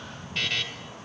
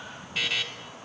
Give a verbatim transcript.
(no speech)